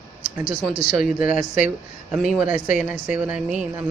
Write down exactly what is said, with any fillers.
I just want to show you that I say, I mean what I say and I say what I mean. I'm